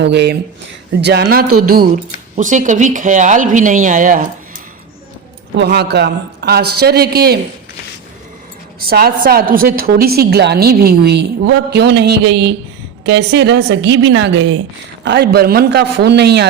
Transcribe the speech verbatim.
हो गए। जाना तो दूर, उसे कभी ख्याल भी नहीं आया वहाँ का। आश्चर्य के साथ साथ उसे थोड़ी सी ग्लानि भी हुई। वह क्यों नहीं गई, कैसे रह सकी बिना गए। आज बर्मन का फोन नहीं आ